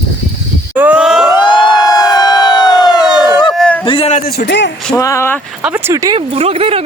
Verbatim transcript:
दुईजना चाहिँ छुटे। अब छुटे रोक्दै